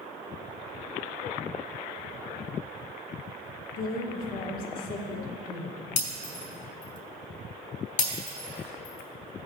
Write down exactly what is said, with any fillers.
Playing drives a second game.